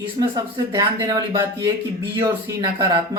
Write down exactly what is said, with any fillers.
इसमें सबसे ध्यान देने वाली बात यह है कि बी और सी नकारात्मक